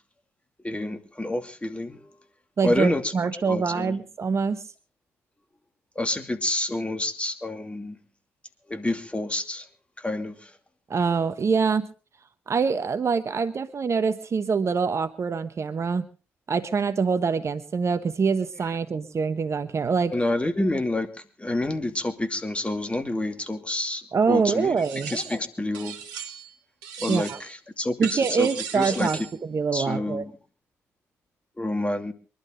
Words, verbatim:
in an off feeling. Like I don't know too much about vibes him. Almost. As if it's almost um a bit forced, kind of. Oh yeah, I like. I've definitely noticed he's a little awkward on camera. I try not to hold that against him though, because he is a scientist doing things on camera. Like no, I didn't mean like I mean the topics themselves, not the way he talks. Oh well, really? I think he speaks pretty well. Or yeah. like the topics itself, it feels like it can be a little awkward. Roman